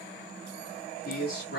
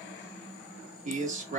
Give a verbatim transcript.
He's